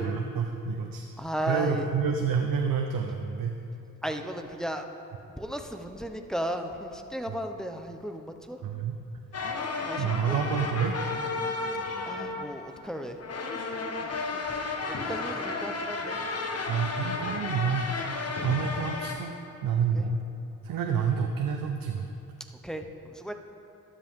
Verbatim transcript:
아 이거 다양한 아이, 동료 중에 한 명으로 할 줄 알았는데. 아 이거는 그냥 보너스 문제니까 그냥 쉽게 가봤는데 아 이걸 못 맞춰? 아쉽다. 말로 한번 해볼래? 아 뭐 어떡할래? 일단 해도 될것 같긴 한데. 나는 합시다. 나는 뭐 생각이 나는 게 없긴 해서 지금. 오케이, 그럼 수고했.